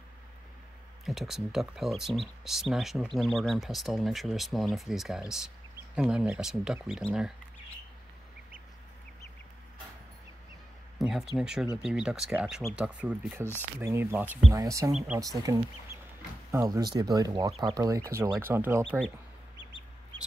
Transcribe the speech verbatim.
I took some duck pellets and smashed them up in the mortar and pestle to make sure they're small enough for these guys. And then I got some duckweed in there. You have to make sure that baby ducks get actual duck food because they need lots of niacin, or else they can uh, lose the ability to walk properly because their legs don't develop right.